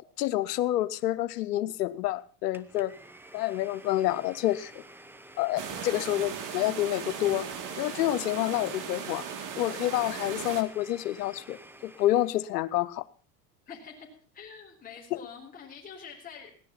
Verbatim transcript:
这种收入其实都是隐形的，对，就是咱也没什么不能聊的，确实，呃，这个收入可能要比美国多。如果这种情况，那我就回国，我可以把我孩子送到国际学校去，就不用去参加高考。没错，感觉就是在